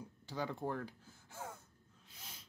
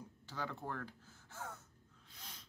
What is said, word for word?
to that accord.